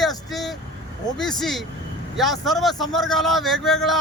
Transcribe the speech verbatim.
S T OBC या सर्व संवर्गाला वेगवेगळा